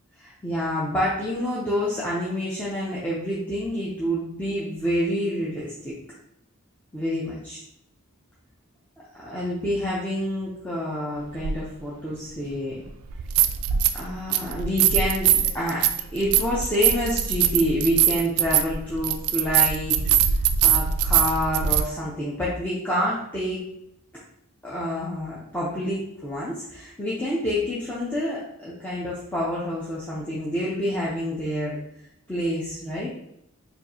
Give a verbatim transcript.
Yeah, but you know, those animation and everything, it would be very realistic, very much. I'll be having uh, kind of what to say. Uh, we can. Uh, it was same as G T A. We can travel through flight, uh, car, or something, but we can't take uh, public ones. We can take it from the uh, kind of powerhouse or something. They'll be having their place, right?